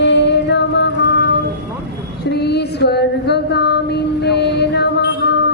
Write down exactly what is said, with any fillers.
नमः श्री स्वर्गगामिन्ये नमः।